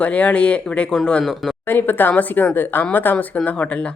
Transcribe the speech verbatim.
കൊലയാളിയെ ഇവിടെ കൊണ്ടുവന്നു. അവനിപ്പോൾ താമസിക്കുന്നത് അമ്മ താമസിക്കുന്ന ഹോട്ടലിലാണ്.